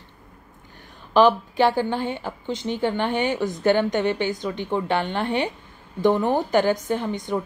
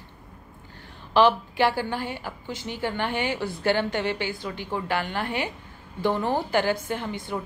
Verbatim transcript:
अब क्या करना है, अब कुछ नहीं करना है, उस गरम तवे पे इस रोटी को डालना है। दोनों तरफ से हम इस रोटी